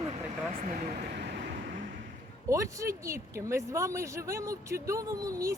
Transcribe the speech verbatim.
Прекрасні люди. Отже, дітки, ми з вами живемо в чудовому місті.